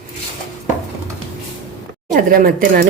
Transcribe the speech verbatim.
ಅದರ ಮತ್ತೆ ನಾನು